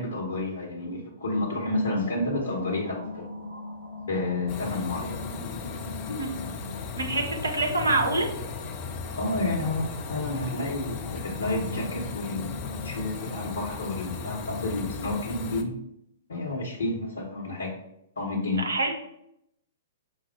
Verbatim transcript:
تأجريها، يعني كل ما تروحي مثلا مكان ده بتأجريها بثمن معين. من حيث التكلفة معقولة؟ اه يعني هو هتلاقي اللايف جاكيت والشوز بتاع البحر والبتاع السنوركلينج دي مية وعشرين مثلا ولا حاجة، أو مية جنيه. حلو.